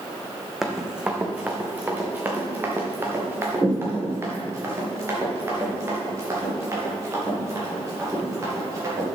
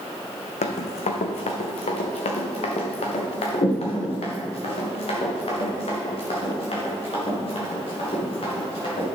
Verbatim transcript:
(no speech)